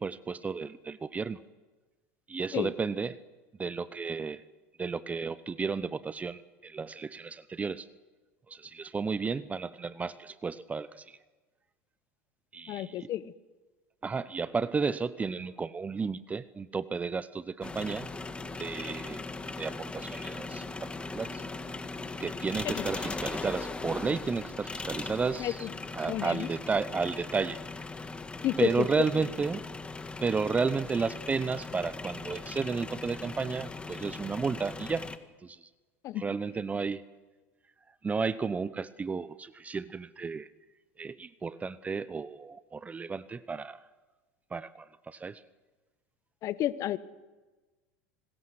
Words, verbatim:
presupuesto del, del gobierno. Y eso Sí, depende de lo que, de lo que obtuvieron de votación en las elecciones anteriores. O sea, si les fue muy bien, van a tener más presupuesto para el que sigue. para el que Y, sigue. ajá, y aparte de eso, tienen como un límite, un tope de gastos de campaña de, de aportaciones particulares, que tienen que estar fiscalizadas por ley, tienen que estar fiscalizadas Sí, sí. a- al, Ujú. deta- al detalle. Sí, sí, Pero sí, sí. realmente, pero realmente las penas para cuando exceden el tope de campaña, pues es una multa y ya. Entonces, realmente no hay, no hay como un castigo suficientemente eh, importante o, o relevante para, para cuando pasa eso. Hay que, hay